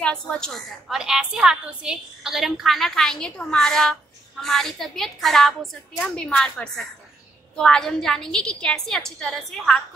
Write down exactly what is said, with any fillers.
अस्वच्छ होता है, और ऐसे हाथों से अगर हम खाना खाएंगे तो हमारा हमारी तबीयत खराब हो सकती है, हम बीमार पड़ सकते हैं। तो आज हम जानेंगे कि कैसे अच्छी तरह से हाथ